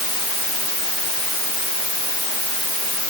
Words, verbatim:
(no speech)